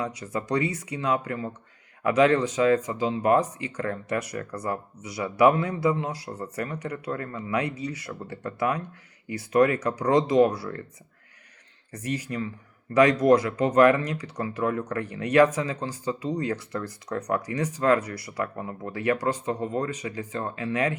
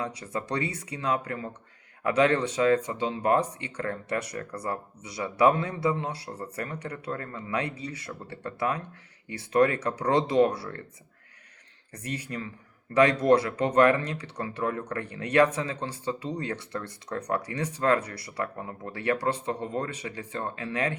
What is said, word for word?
чи Запорізький напрямок, а далі лишається Донбас і Крим. Те, що я казав вже давним-давно, що за цими територіями найбільше буде питань, і історія продовжується з їхнім, дай Боже, поверненням під контроль України. Я це не констатую як сто відсотків факт і не стверджую, що так воно буде. Я просто говорю, що для цього енергії